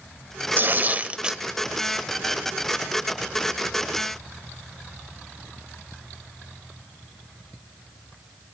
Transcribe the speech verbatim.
(no speech)